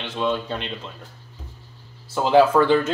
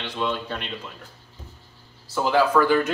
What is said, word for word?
as well, you're gonna need a blender. So without further ado,